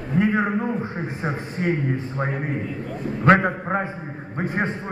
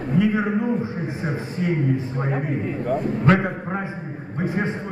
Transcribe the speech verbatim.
не вернувшихся в семьи свои. В этот праздник вы чествуете